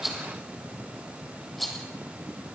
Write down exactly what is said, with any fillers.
(no speech)